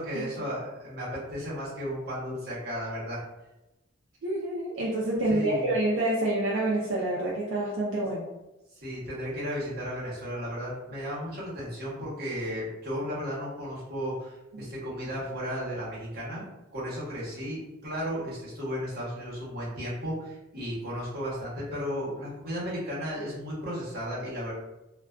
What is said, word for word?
que eso, ah, me apetece más que un pan dulce acá, la verdad. Entonces tendrías que Sí, venirte a desayunar a Venezuela, la verdad que está bastante bueno. sí, tendré que ir a visitar a Venezuela, la verdad. Me llama mucho la atención porque yo, la verdad, no conozco este, comida fuera de la mexicana. Con eso crecí. Claro, este, estuve en Estados Unidos un buen tiempo y conozco bastante, pero la comida americana es muy procesada y la verdad